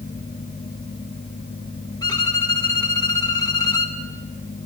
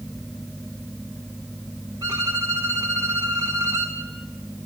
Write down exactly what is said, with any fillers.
(no speech)